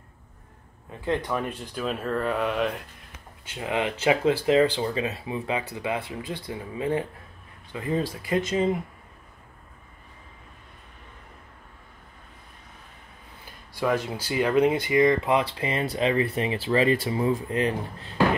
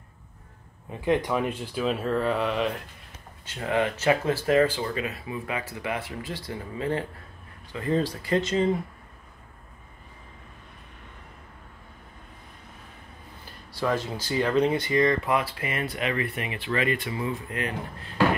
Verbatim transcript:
Okay, Tanya's just doing her uh, ch uh, checklist there, so we're gonna move back to the bathroom just in a minute. So here's the kitchen. So as you can see, everything is here, pots, pans, everything. It's ready to move in.